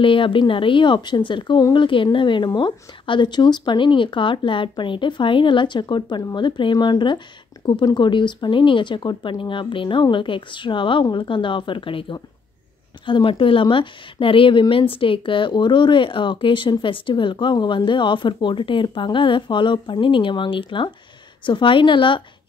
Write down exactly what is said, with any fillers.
Play அப்படின்னு நிறைய options இருக்குது. உங்களுக்கு என்ன வேணுமோ அதை சூஸ் பண்ணி நீங்கள் கார்ட்டில் ஆட் பண்ணிவிட்டு ஃபைனலாக செக் அவுட் பண்ணும்போது பிரேமான்ற கூப்பன் கோட் யூஸ் பண்ணி நீங்கள் செக் அவுட் பண்ணிங்க அப்படின்னா உங்களுக்கு எக்ஸ்ட்ராவாக உங்களுக்கு அந்த ஆஃபர் கிடைக்கும். அது மட்டும் இல்லாமல் நிறைய விமென்ஸ் டேக்கு ஒரு ஒரு ஒகேஷன் ஃபெஸ்டிவலுக்கும் அவங்க வந்து ஆஃபர் போட்டுகிட்டே இருப்பாங்க. அதை ஃபாலோ பண்ணி நீங்கள் வாங்கிக்கலாம். ஸோ ஃபைனலாக